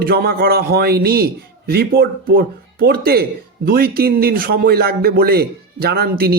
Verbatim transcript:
জমা করা হয়নি। রিপোর্ট পড়তে দুই তিন দিন সময় লাগবে বলে জানান তিনি।